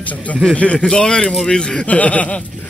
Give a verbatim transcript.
Da overimo vizu.